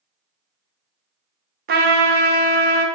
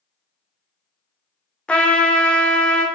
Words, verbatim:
(no speech)